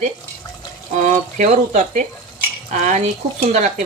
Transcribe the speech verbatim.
ते फ्लेवर उतरते आणि खूप सुंदर लागते.